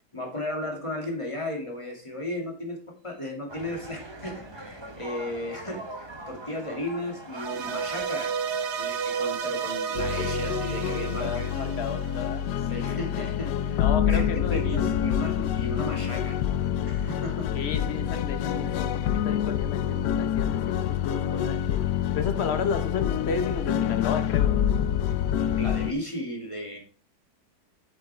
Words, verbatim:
Me voy a poner a hablar con alguien de allá y le voy a decir, oye, no tienes papas, eh, no tienes eh, tortillas de harinas y machaca. Y de que cuando te lo con la hecha, así de que bien para marcadota. Sí. No, creo que eso de aquí. Y una, y una machaca. Sí, sí, exacto. Pero esas palabras las usan ustedes y los de Sinaloa, creo. La de bichi y de...